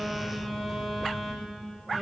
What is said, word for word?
(no speech)